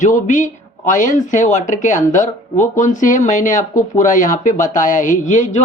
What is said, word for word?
जो भी आयंस है वाटर के अंदर वो कौन से है, मैंने आपको पूरा यहाँ पे बताया है। ये जो